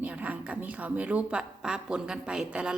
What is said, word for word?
แนวทางกับมีเขาไม่รู้ปะปะปนกันไปแต่ละ